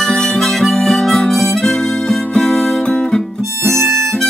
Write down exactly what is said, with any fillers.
(no speech)